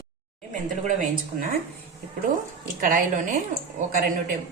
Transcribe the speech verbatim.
మెంతులు కూడా వేయించుకున్నా. ఇప్పుడు ఈ కడాయిలోనే ఒక రెండు టేబుల్